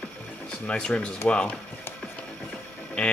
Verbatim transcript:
Some nice rims as well.